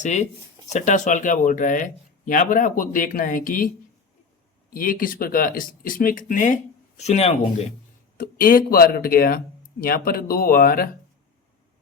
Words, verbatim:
से छठा सवाल क्या बोल रहा है, यहाँ पर आपको देखना है कि ये किस प्रकार इस, इसमें कितने शून्यांक होंगे। तो एक बार कट गया, यहाँ पर दो बार